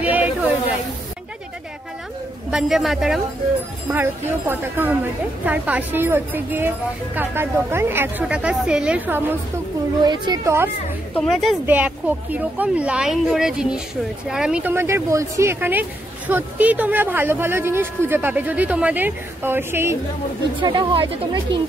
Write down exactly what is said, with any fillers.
পেট হয়ে যায়। যেটা দেখালাম বন্দে মাতরম ভারতীয় পতাকা আমাদের, তার পাশেই হচ্ছে গিয়ে কাকার দোকান, একশো টাকা সেলের সমস্ত রয়েছে টপস। তোমরা জাস্ট দেখো কিরকম লাইন ধরে জিনিস রয়েছে। আর আমি তোমাদের বলছি এখানে সত্যিই তোমরা ভালো ভালো জিনিস খুঁজে পাবে। যদি তোমাদের সেই ইচ্ছাটা হয় যে তোমরা কিনতে